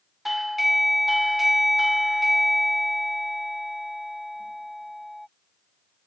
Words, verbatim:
(no speech)